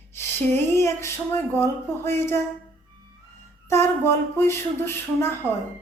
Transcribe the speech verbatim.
সেই এক সময় গল্প হয়ে যায়, তার গল্পই শুধু শোনা হয়।